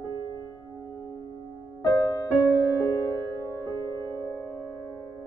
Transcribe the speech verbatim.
(no speech)